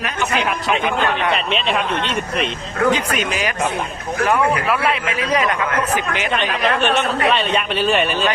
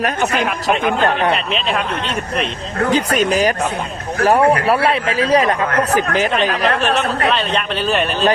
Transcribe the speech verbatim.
นะใช่ครับใช่ครับแปดเมตรนะครับอยู่ยี่สิบสี่ ยี่สิบสี่เมตรแล้วแล้วไล่ไปเรื่อยๆแหละครับพวกสิบเมตรอะไรอย่างเงี้ยก็คือเรื่องไล่ระยะไปเรื่อยๆเรื่อย